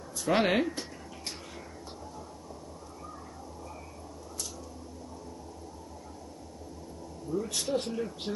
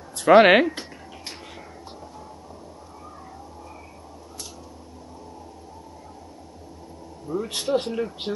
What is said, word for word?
It's fun, eh? Roots doesn't look too